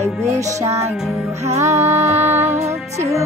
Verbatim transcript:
I wish I knew how to